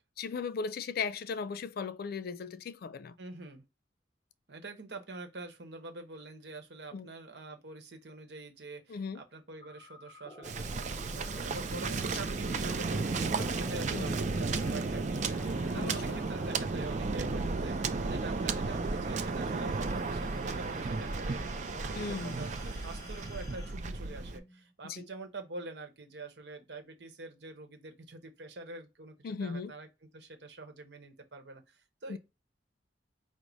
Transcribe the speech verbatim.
যেভাবে বলেছে সেটা একশো জন অবশ্যই ফলো করলে রেজাল্টটা ঠিক হবে না। হুম, হুম। এটা কিন্তু আপনি অনেকটা সুন্দরভাবে বললেন যে আসলে হুম, আপনার আ পরিস্থিতি অনুযায়ী যে হু, হু। আপনার পরিবারের সদস্য আসলে যেভাবে বলছে আসলে পরিস্থিতির কারণে কিন্তু আপনি সিদ্ধান্ত নিতে আসলে অনেকটা ভয় পাচ্ছেন। আবার অনেক ক্ষেত্রে দেখা যায় অনেকে হয়তো যে যেটা আপনার যেটা হয়েছে সেটা আসলে আপনার ভবিষ্যৎ পরিকল্পনা সেক্ষেত্রে অনেকটা হুম, ভাবে আসলে স্বাস্থ্যের উপর একটা ঝুঁকি চলে আসে। বা জি। আপনি যেমনটা বললেন আরকি যে আসলে ডায়াবেটিসের যে রোগীদেরকে যদি প্রেশারের কোনো হু, কিছু হু, দেওয়া হু। হয় তারা কিন্তু সেটা সহজে মেনে নিতে পারবে না। তো হুম।